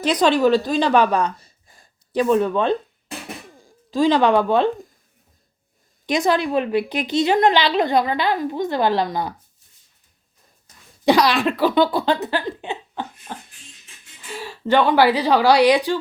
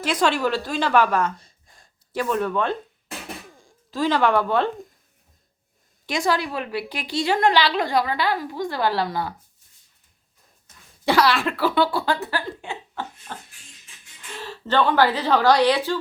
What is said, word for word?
কে sorry বলবে, তুই না বাবা? কে বলবে বল? তুই না বাবা বল? কে সরি বলবে? কে কি জন্য লাগলো ঝগড়াটা আমি বুঝতে পারলাম না। আর কোনো কথা নেই, যখন বাড়িতে ঝগড়া হয় এ চুপ